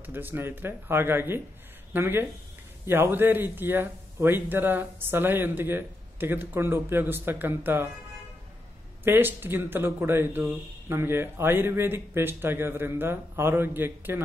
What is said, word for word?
ಸ್ನೇಹಿತರೆ, ಹಾಗಾಗಿ ನಮಗೆ ಯಾವುದೇ ರೀತಿಯ ವೈದ್ಯರ ಸಲಹೆಯೊಂದಿಗೆ ತೆಗೆದುಕೊಂಡು ಉಪಯೋಗಿಸ್ತಕ್ಕಂಥ ಪೇಸ್ಟ್ಗಿಂತಲೂ ಕೂಡ ಇದು ನಮಗೆ ಆಯುರ್ವೇದಿಕ್ ಪೇಸ್ಟ್ ಆಗಿರೋದ್ರಿಂದ ಆರೋಗ್ಯಕ್ಕೆ